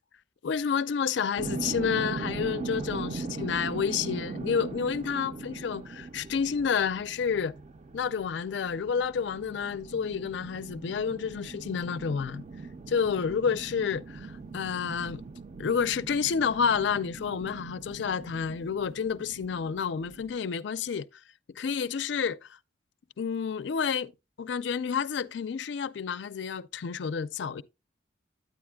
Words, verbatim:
为什么这么小孩子气呢？还用这种事情来威胁你？你问他分手是真心的还是闹着玩的？如果闹着玩的呢，作为一个男孩子，不要用这种事情来闹着玩。就如果是呃，如果是真心的话，那你说我们好好坐下来谈。如果真的不行呢，我那我们分开也没关系。可以就是嗯，因为我感觉女孩子肯定是要比男孩子要成熟的早一